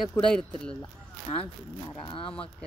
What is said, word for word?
ಕೂಡ ಇರ್ತಿರ್ಲಿಲ್ಲ. ನಾನು ಸುಮ್ಮನೆ ಆರಾಮಾಗಿ